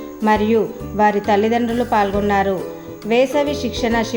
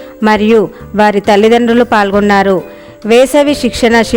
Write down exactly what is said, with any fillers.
మరియు వారి తల్లిదండ్రులు పాల్గొన్నారు. వేసవి శిక్షణ